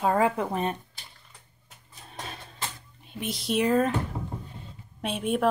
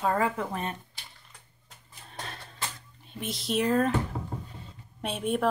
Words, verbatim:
far up it went. Maybe here, maybe about